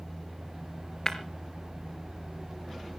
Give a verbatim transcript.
(no speech)